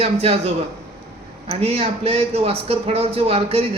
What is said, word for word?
आमचे आजोबा आणि आपले एक वास्कर फडावरचे वारकरी